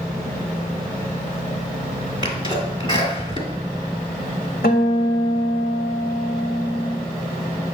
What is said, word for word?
(no speech)